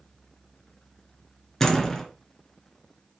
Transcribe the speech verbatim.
(no speech)